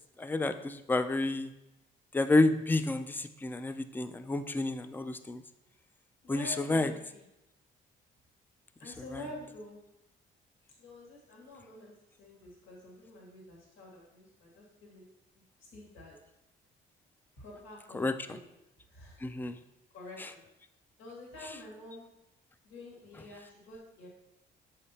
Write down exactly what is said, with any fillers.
I heard that those people are very they are very big on discipline and everything and home training and all those things. But you survived. Definitely. You I survived. survived though. There was this. I'm not meant to say this because some people might view it as child abuse, but I just feel it. See it as proper home Correction. training. Mm-hmm. Correction. There was a time my mom during Ilia she bought ear